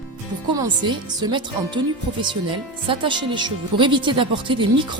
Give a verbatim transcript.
Pour commencer, se mettre en tenue professionnelle, s'attacher les cheveux pour éviter d'apporter des micro